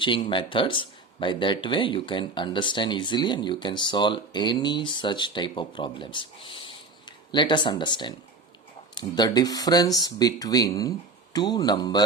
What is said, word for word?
teaching methods. By that way you can understand easily and you can solve any such type of problems. Let us understand the difference between two numbers